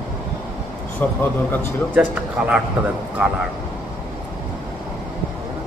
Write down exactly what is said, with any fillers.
সব খাওয়া দরকার ছিল। জাস্ট কালারটা দেখো, কালার